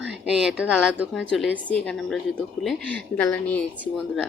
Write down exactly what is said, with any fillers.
এই একটা তালার দোকানে চলে এসেছি, এখানে আমরা জুতো খুলে তালা নিয়ে নিচ্ছি বন্ধুরা।